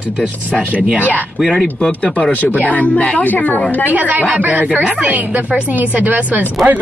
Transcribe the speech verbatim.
this session, yeah. Yeah. We already booked the photo shoot, but yeah. then I oh met gosh, you before. I because I remember wow, the first thing, the first thing you said to us was,